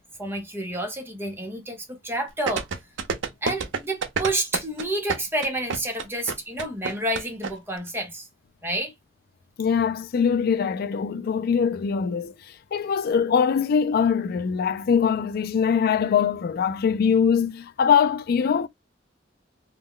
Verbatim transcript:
for my curiosity than any textbook chapter. And they pushed me to experiment instead of just, you know, memorizing the book concepts, right? Yeah, absolutely right. I to- totally agree on this. It was uh, honestly a relaxing conversation I had about product reviews, about, you know,